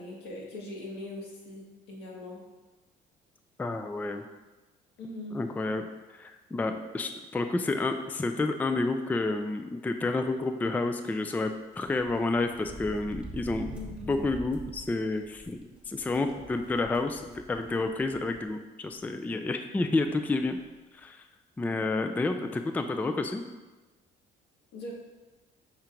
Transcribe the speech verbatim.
et que que j'ai aimé aussi, également. Ah ouais, Mmh incroyable. Bah, je- pour le coup, c'est un, c'est peut-être un des groupes que, des, des rares groupes de house que je serais prêt à voir en live parce que euh, ils ont beaucoup de goût. C'est, c'est c'est vraiment de, de la house avec des reprises, avec des goûts. Genre, c'est, il y a, il y a- il y a tout qui est bien. Mais euh, d'ailleurs, t'écoutes un peu de rock aussi?